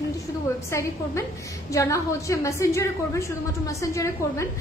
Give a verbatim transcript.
শুধু ওয়েবসাইটে করবেন, জানা হচ্ছে মেসেঞ্জারে করবেন, শুধুমাত্র মেসেঞ্জারে করবেন।